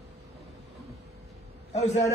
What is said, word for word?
How's that?